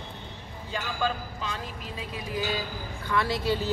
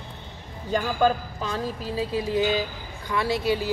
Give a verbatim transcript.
यहाँ पर पानी पीने के लिए, खाने के लिए